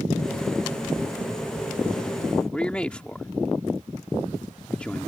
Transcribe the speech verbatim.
What are you made for? Join me.